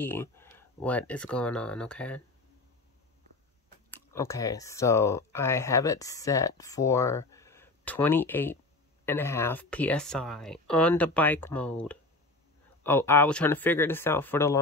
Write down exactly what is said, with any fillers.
what is going on, okay? Okay, so I have it set for twenty-eight and a half P S I on the bike mode. Oh, I was trying to figure this out for the long